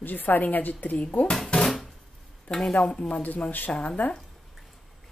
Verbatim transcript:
de farinha de trigo. Também dá uma desmanchada.